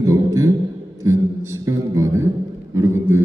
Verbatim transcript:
넘게 된 시간 만에 여러분들